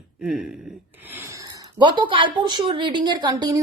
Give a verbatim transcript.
গত কাল পরশুর রিডিং এর কন্টিনিউ